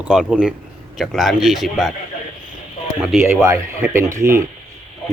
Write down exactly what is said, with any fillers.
อุปกรณ์พวกนี้จากร้านยี่สิบบาทมา ดี ไอ วาย ให้เป็นที่